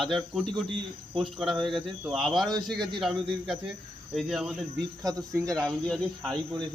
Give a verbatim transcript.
হাজার কোটি কোটি পোস্ট করা হয়ে গেছে। তো আবারও এসে গেছি রানুদির কাছে। এই যে আমাদের বিখ্যাত সিঙ্গার রানুদি আজকে শাড়ি পরে